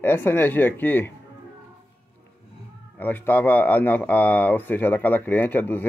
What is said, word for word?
Essa energia aqui, ela estava, a, a, ou seja, da cada cliente é duzentos